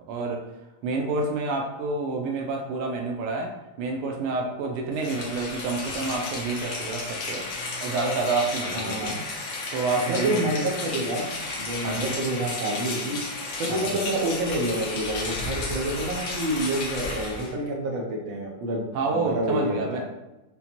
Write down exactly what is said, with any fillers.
और main course में आपको वो भी मेरे पास पूरा मेन्यू पड़ा है। मेन कोर्स में आपको जितने भी मतलब कि कम से कम आपको बीस रख सकते हो और ज़्यादा से ज़्यादा आपको बनाना तो आप हाँ वो समझ गया मैं।